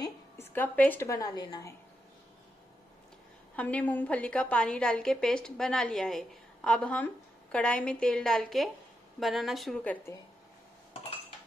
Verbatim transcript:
इसका पेस्ट बना लेना है। हमने मूंगफली का पानी डाल के पेस्ट बना लिया है। अब हम कढ़ाई में तेल डाल के बनाना शुरू करते हैं।